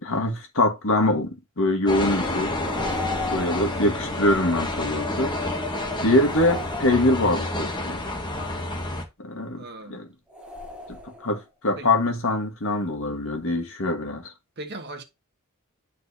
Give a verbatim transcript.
Hafif tatlı ama böyle yoğun bir sos. Böyle yakıştırıyorum ben tabii ki. Diğeri de peynir waffle. Ee, Hmm. yani hafif Peki, parmesan falan da olabiliyor. Değişiyor biraz. peki haş